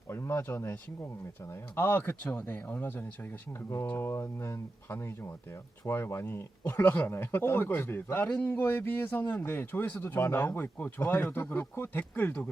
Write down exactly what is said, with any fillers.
얼마 전에 신곡 냈잖아요. 아 그쵸. 네, 얼마 전에 저희가 신곡 그거는 냈죠. 반응이 좀 어때요? 좋아요 많이 올라가나요? 어, 다른 거에 비해서? 다른 거에 비해서는 네, 조회수도 좀 많아요? 나오고 있고 좋아요도 그렇고 댓글도 그렇고